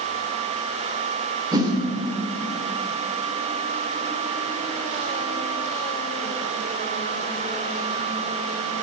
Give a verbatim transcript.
(no speech)